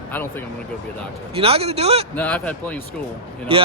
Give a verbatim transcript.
I don't think I'm going to go be a doctor. You're not going to do it? No, I've had plenty of school. You know? Yeah.